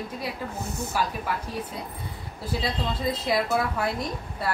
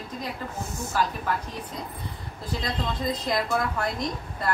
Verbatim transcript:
একটা বন্ধু কালকে পাঠিয়েছে, তো সেটা তোমার সাথে শেয়ার করা হয়নি।